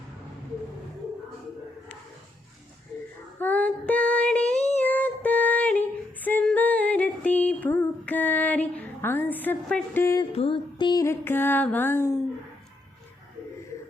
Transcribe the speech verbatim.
आताड़े आताड़े செம்பருத்தி பூக்காரி ஆசைப்பட்டு பூத்திருக்காவா